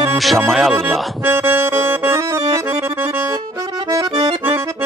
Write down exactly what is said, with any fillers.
Shamay Allah.